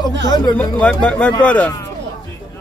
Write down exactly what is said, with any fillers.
My, my, my brother.